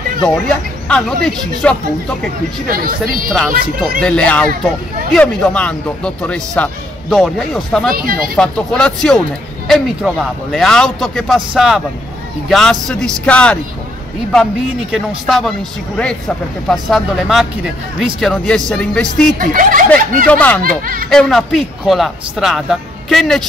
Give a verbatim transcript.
Doria hanno deciso appunto che qui ci deve essere il transito delle auto. Io mi domando, dottoressa Doria, io stamattina ho fatto colazione e mi trovavo le auto che passavano, i gas di scarico, i bambini che non stavano in sicurezza perché passando le macchine rischiano di essere investiti. Beh, mi domando, è una piccola strada che necessita